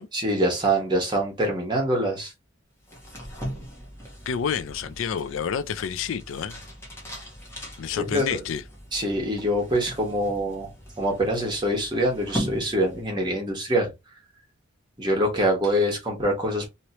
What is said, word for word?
Sí, ya están, ya están terminándolas. Qué bueno, Santiago, la verdad te felicito, ¿eh? Me Sí, pero, sorprendiste. sí, y yo pues como, como apenas estoy estudiando, yo estoy estudiando ingeniería industrial. Yo lo que hago es comprar cosas